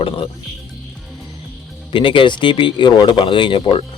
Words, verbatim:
പെടുന്നത്. പിന്നെ K S T P ഈ റോഡ് പണിത് കഴിഞ്ഞപ്പോൾ